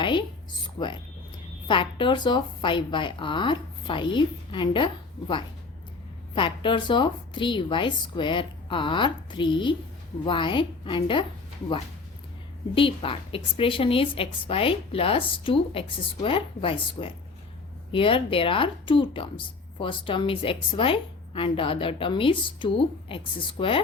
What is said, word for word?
y square. Factors of five y are five and y. Factors of three y square are three y and y. D part, expression is xy plus two x square y square. Here there are two terms. First term is xy and the other term is two x square